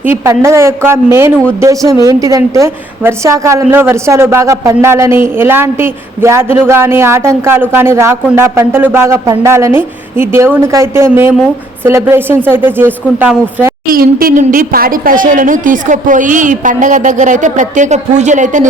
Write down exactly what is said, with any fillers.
ఈ పండుగ యొక్క మెయిన్ ఉద్దేశం ఏంటిదంటే వర్షాకాలంలో వర్షాలు బాగా పండాలని, ఎలాంటి వ్యాధులు కానీ ఆటంకాలు కానీ రాకుండా పంటలు బాగా పండాలని ఈ దేవునికైతే మేము సెలబ్రేషన్స్ అయితే చేసుకుంటాము ఫ్రెండ్స్. ఈ ఇంటి నుండి పాడి పశువులను తీసుకుపోయి ఈ పండగ దగ్గర అయితే ప్రత్యేక పూజలు అయితే